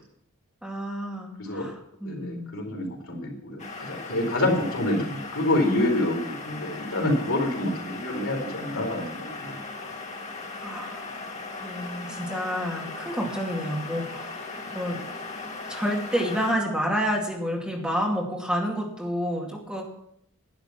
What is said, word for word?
아. 그래서 네네 음음. 그런 점이 걱정되고요. 가장 그게 가장 걱정되는 점입니다. 그거 이외에도 여러 가지 있는데 일단은 그거를 좀 어떻게 해결을 해야 되지 않을까라는 생각이 듭니다. 네 진짜 큰 걱정이네요. 뭐 뭐 절대 입양하지 말아야지 뭐 이렇게 마음 먹고 가는 것도 쪼끔